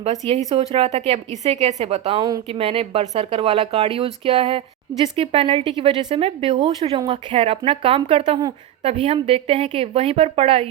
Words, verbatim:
बस यही सोच रहा था कि अब इसे कैसे बताऊं कि मैंने बरसरकर वाला कार्ड यूज़ किया है, जिसकी पेनल्टी की वजह से मैं बेहोश हो जाऊंगा। खैर, अपना काम करता हूं। तभी हम देखते हैं कि वहीं पर पड़ा